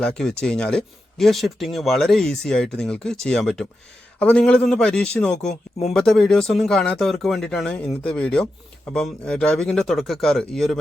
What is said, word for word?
ാക്കി വെച്ച് കഴിഞ്ഞാൽ gear shifting വളരെ ഈസി ആയിട്ട് നിങ്ങൾക്ക് ചെയ്യാൻ പറ്റും. അപ്പോൾ നിങ്ങളിതൊന്ന് പരീക്ഷിച്ച് നോക്കൂ. മുമ്പത്തെ വീഡിയോസ് ഒന്നും കാണാത്തവർക്ക് വേണ്ടിയിട്ടാണ് ഇന്നത്തെ വീഡിയോ. അപ്പം ഡ്രൈവിങ്ങിൻ്റെ തുടക്കക്കാർ ഈ ഒരു